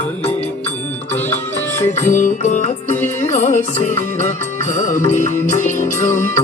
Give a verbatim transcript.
সে যুবতীরা সেরা আমি